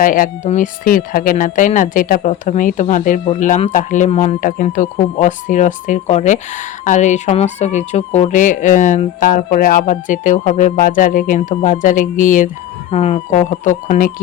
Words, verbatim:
একদমই স্থির থাকে না, তাই না? যেটা প্রথমেই তোমাদের বললাম, তাহলে মনটা কিন্তু খুব অস্থির অস্থির করে। আর এই সমস্ত কিছু করে তারপরে আবার যেতেও হবে বাজারে, কিন্তু বাজারে গিয়ে কতক্ষণে